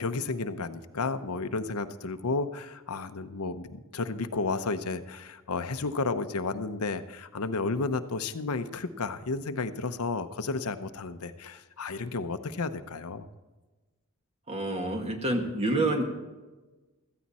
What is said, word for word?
벽이 생기는 거 아닐까?' 뭐 이런 생각도 들고, 아 는 뭐 저를 믿고 와서 이제 어 해줄 거라고 이제 왔는데 안 하면 얼마나 또 실망이 클까, 이런 생각이 들어서 거절을 잘 못하는데, 아 이런 경우 어떻게 해야 될까요? 어 일단 유명한